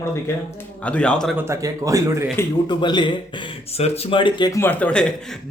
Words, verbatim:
ನೋಡೋದಕ್ಕೆ. ಅದು ಯಾವ ಥರ ಗೊತ್ತಾ ಕೇಕು, ಇಲ್ಲಿ ನೋಡ್ರಿ ಯೂಟ್ಯೂಬಲ್ಲಿ ಸರ್ಚ್ ಮಾಡಿ ಕೇಕ್ ಮಾಡ್ತಾವಳೆ.